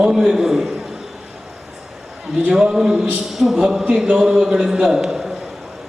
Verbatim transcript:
ಮೌಲ್ಯಗಳು ನಿಜವಾಗಲೂ ಇಷ್ಟು ಭಕ್ತಿ ಗೌರವಗಳಿಂದ